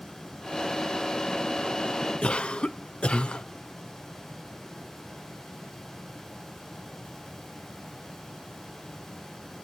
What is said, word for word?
(no speech)